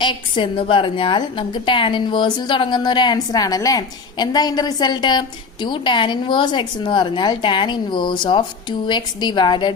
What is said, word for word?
X എന്ന് പറഞ്ഞാൽ നമുക്ക് ടാൻ ഇൻവേഴ്സിൽ തുടങ്ങുന്ന ഒരു ആൻസർ ആണല്ലേ. എന്താ അതിന്റെ result? To tan inverse X എന്ന് പറഞ്ഞാൽ tan inverse of two X divided